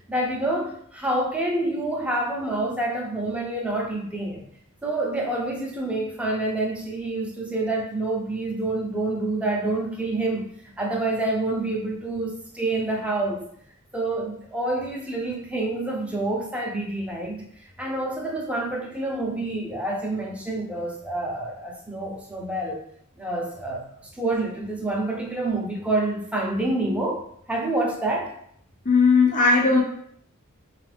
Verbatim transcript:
that you know how can you have a mouse at a home and you're not eating it. So they always used to make fun, and then she he used to say that no, please don't don't do that, don't kill him, otherwise I won't be able to stay in the house. So all these little things of jokes I really liked. And also there was one particular movie, as you mentioned, those uh, uh, snow snowbell, uh, s- uh, Stuart Little. This one particular movie called Finding Nemo. Have you watched that? Mm, I don't.